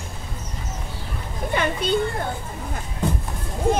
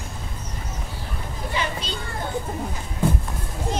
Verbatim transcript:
Chẳng phi nữa.